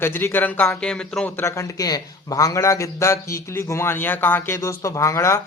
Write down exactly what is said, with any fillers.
कजरीकरण कहाँ के हैं मित्रों, उत्तराखंड के हैं। भांगड़ा, गिद्दा, कीकली, घुमान, यह कहाँ के दोस्तों, भांगड़ा